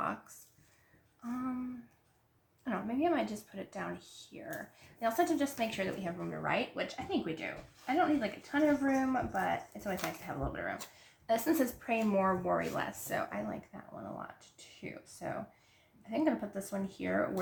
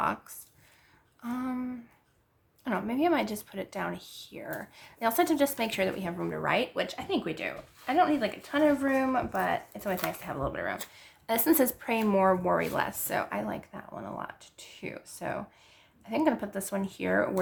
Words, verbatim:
box. Um, I don't know, maybe I might just put it down here. And also to just make sure that we have room to write, which I think we do. I don't need like a ton of room, but it's always nice to have a little bit of room. This one says pray more, worry less. So I like that one a lot too. So I think I'm going to put this one here where